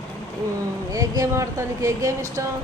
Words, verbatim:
ఏ game ఆడతావు? నీకు ఏ game ఇష్టం?